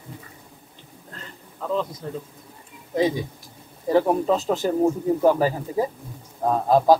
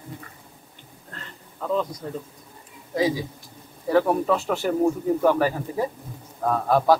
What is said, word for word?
আরো আছে সাইড এই যে এরকম টসটসে মধু কিন্তু আমরা এখান থেকে পাচ্ছি।